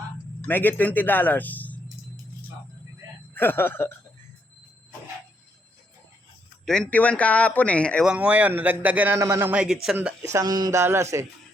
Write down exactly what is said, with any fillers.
May get twenty dollars. twenty-one kahapon eh. Ewan ko ngayon, nadagdagan na naman ng mahigit isang, isang dollars eh.